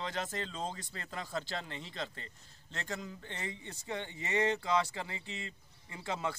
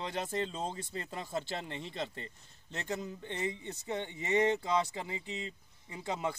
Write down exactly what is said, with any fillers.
वजह से लोग इस पे इतना खर्चा नहीं करते। लेकिन इसका ये काश्त करने की इनका मकसद